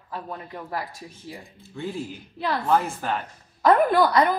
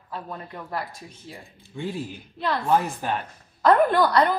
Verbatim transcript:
I want to go back to here. Really? Yeah. Why is that? I don't know. I don't